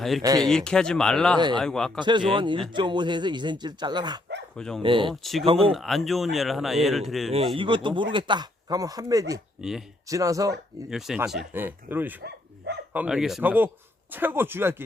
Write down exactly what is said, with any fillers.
아, 이렇게 네. 이렇게 하지 말라. 네. 아이고 아깝게. 최소한 일 점 오 센티미터에서 이 센티미터를 잘라라. 그 정도. 네. 지금은 하고, 안 좋은 예를 하나 네. 예를 드려요. 네. 이것도 거고. 모르겠다. 가면 한 메디. 예. 지나서 일 센티미터. 네. 이런 식으로. 알겠습니다. 하고 최고 주의할 게.